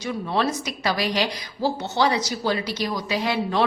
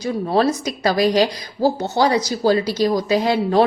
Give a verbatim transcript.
जो non stick तवे हैं वो बहुत अच्छी क्वालिटी के होते हैं, नॉट